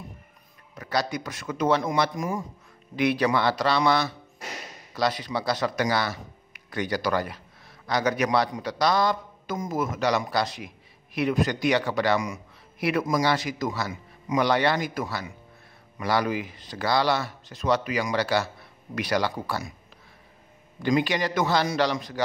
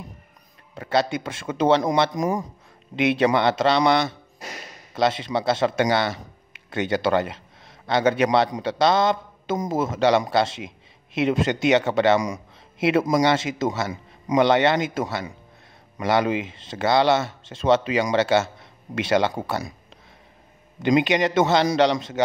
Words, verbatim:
berkati persekutuan umat-Mu di Jemaat Rama Klasis Makassar Tengah Gereja Toraja, agar jemaat-Mu tetap tumbuh dalam kasih, hidup setia kepada-Mu, hidup mengasihi Tuhan, melayani Tuhan melalui segala sesuatu yang mereka bisa lakukan. Demikian ya Tuhan, dalam segala